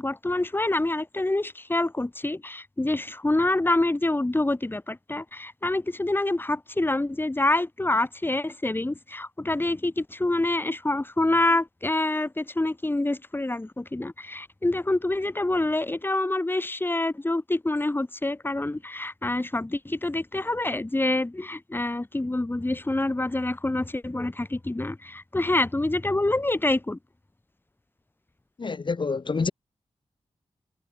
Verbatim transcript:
বর্তমান সময়ে আমি আরেকটা জিনিস খেয়াল করছি যে সোনার দামের যে ঊর্ধ্বগতি ব্যাপারটা, আমি কিছুদিন আগে ভাবছিলাম যে যা একটু আছে সেভিংস ওটা দিয়ে কি কিছু মানে সোনা পেছনে কি ইনভেস্ট করে রাখবো কিনা। কিন্তু এখন তুমি যেটা বললে এটাও আমার বেশ যৌক্তিক মনে হচ্ছে, কারণ সব দিকই তো দেখতে হবে যে কি বলবো যে সোনার বাজার এখন আছে পরে থাকে কিনা। তো হ্যাঁ, তুমি যেটা বললে আমি এটাই করবো। হ্যাঁ দেখো, তুমি